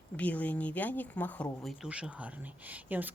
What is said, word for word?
Білий нів'яник махровий, дуже гарний. Я